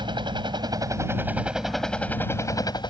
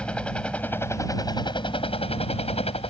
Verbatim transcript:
(no speech)